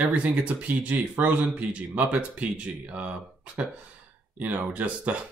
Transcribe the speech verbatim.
everything gets a P G. Frozen, P G. Muppets, P G. Uh, you know, just uh,